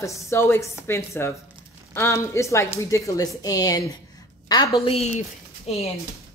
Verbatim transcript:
It's so expensive. Um, it's like ridiculous. And I believe in